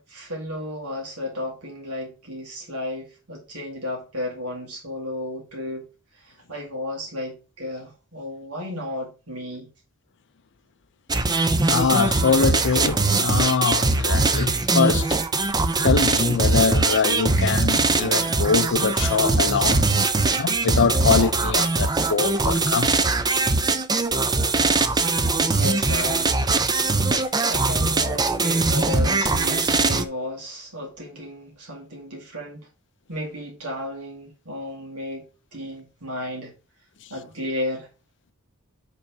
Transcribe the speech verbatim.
Fellow was uh, talking like his life was changed after one solo trip. I was like, uh, oh, why not me? Ah, solo trip. Ah, classic. First, tell me whether uh, you can even go to the shop alone, you know, without calling me after four or come. Yes, I was uh, thinking something different. Maybe traveling or make the mind uh, clear.